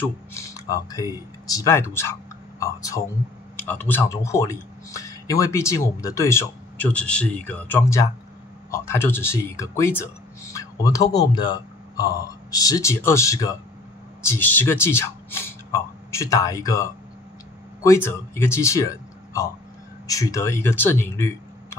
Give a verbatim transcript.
度啊，可以击败赌场啊，从啊赌场中获利。因为毕竟我们的对手就只是一个庄家啊，它就只是一个规则。我们透过我们的呃十几、二十个、几十个技巧啊，去打一个规则，一个机器人啊，取得一个正赢率